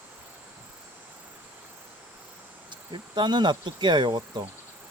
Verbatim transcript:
일단은 놔둘게요. 요것도